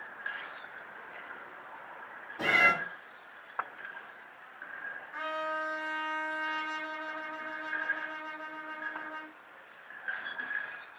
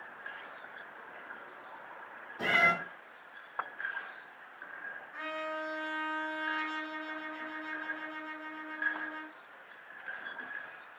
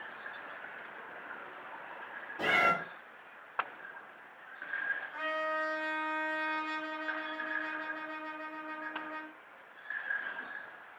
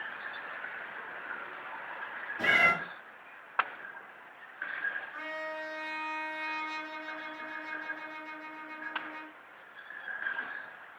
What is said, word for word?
(no speech)